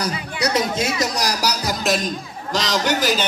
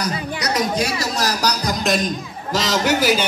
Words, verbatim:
Cái tuần chiến trong ban thẩm định và quý vị đại